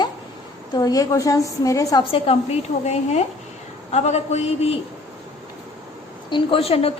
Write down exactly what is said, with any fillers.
तो ये क्वेश्चंस मेरे हिसाब से कंप्लीट हो गए हैं। अब अगर कोई भी इन क्वेश्चनों